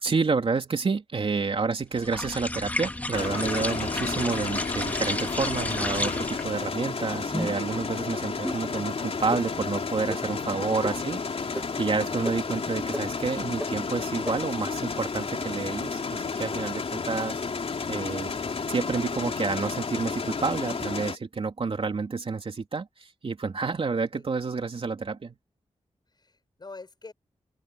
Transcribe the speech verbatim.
Sí, la verdad es que sí, eh, ahora sí que es gracias a la terapia, la verdad me ha ayudado muchísimo de de diferentes formas, me ha dado otro tipo de herramientas, eh, algunas veces me sentía como que muy culpable por no poder hacer un favor así, y ya después me di cuenta de que, ¿sabes qué? Mi tiempo es igual o más importante que el de ellos, así que al final de cuentas, eh, sí aprendí como que a no sentirme así culpable, aprendí a decir que no cuando realmente se necesita, y pues nada, la verdad que todo eso es gracias a la terapia. No, es que